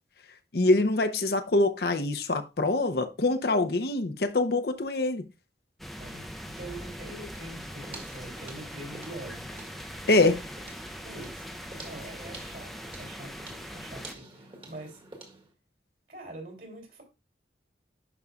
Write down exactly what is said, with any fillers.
E ele não vai precisar colocar isso à prova contra alguém que é tão bom quanto ele. É. Mas, cara, não tem muito o que falar.